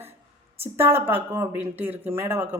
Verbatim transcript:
சித்தாலப்பாக்கம் அப்படின்ட்டு இருக்குது மேடவாக்கம்